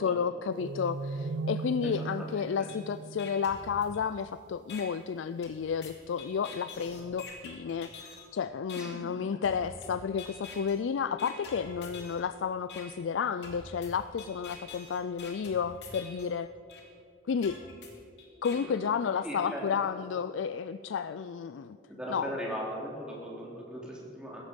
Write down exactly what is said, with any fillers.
Solo, ho capito. E quindi anche la Esattamente. situazione là a casa mi ha fatto molto inalberire. Ho detto io la prendo, fine. Cioè, mm, non mi interessa perché questa poverina, a parte che non, non la stavano considerando, cioè il latte sono andata a comprarglielo io, per dire. Quindi comunque già non la Sì, stava certo. curando. E, e, cioè, mm, È da appena no. arrivata, dopo dopo due o tre settimane.